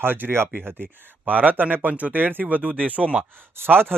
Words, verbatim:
હાજરી આપી હતી. ભારત અને પંચોતેરથી વધુ દેશોમાં સાત